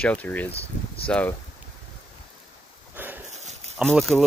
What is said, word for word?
shelter is. So I'm gonna look a little